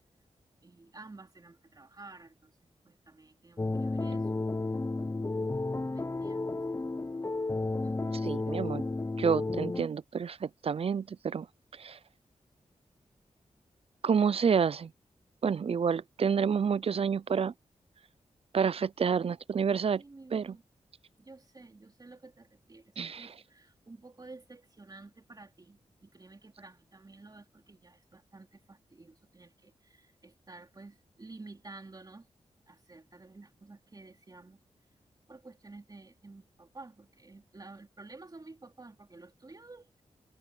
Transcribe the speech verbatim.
y ambas tenemos que trabajar, entonces pues también tenemos que ver eso. Sí, mi amor, yo te entiendo perfectamente, pero ¿cómo se hace? Bueno, igual tendremos muchos años para, para festejar nuestro aniversario, Sí, mi pero vida, yo sé, yo sé lo que te refieres. Sé que es un poco decepcionante para ti y créeme que para mí también lo es porque ya es bastante fastidioso tener que estar pues limitándonos a hacer tal vez las cosas que deseamos por cuestiones de, de mis papás, porque la- el problema son mis papás, porque los tuyos